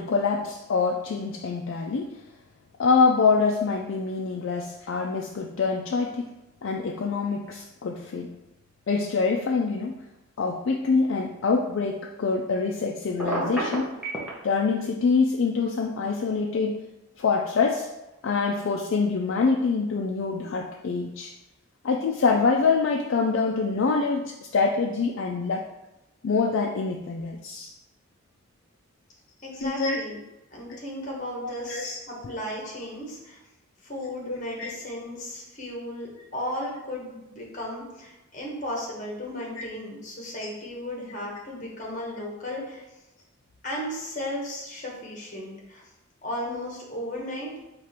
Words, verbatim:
collapse or change entirely. Uh, borders might be meaningless, armies could turn chaotic, and economics could fail. It's terrifying, you know, how quickly an outbreak could reset civilization, turning cities into some isolated fortress and forcing humanity into new dark age. I think survival might come down to knowledge, strategy, and luck more than anything else. Exactly. And think about the supply chains. Food, medicines, fuel, all could become impossible to maintain. Society would have to become a local and self sufficient almost overnight.